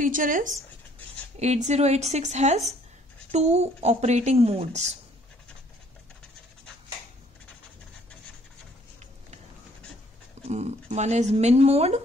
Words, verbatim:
feature is eight zero eight six has two operating modes. One is min mode